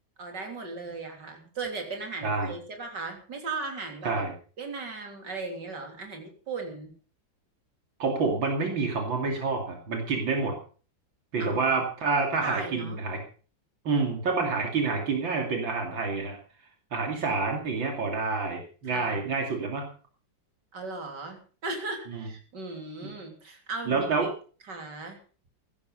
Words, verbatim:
อ๋อ ได้หมดเลยอะค่ะ ส่วนใหญ่เป็นอาหารใชไทยใช่ ่เปล่าคะ? ไม่ชอบอาหารใแชบบ่ เวียดนาม อะไรอย่างงี้เหรอ? อาหารญี่ปุ่น ของผมมันไม่มีคำว่าไม่ชอบอะ มันกินได้หมด เพียงอ้แตา่ว ว่าถ้า ถ้สไาตหากิน ล์เนาะ หา อืม ถ้ามันหากิน หากินง่ายมันเป็นอาหารไทยอะครับ อาหารอีสาน อย่างเงี้ย พอได้ คง่่าย ะ ง่ายสุดแล้วมั้ง อ้าว เหรอ? อืม อืม อ้าว แล้ว อย่างงแล้ว ี้ คะ?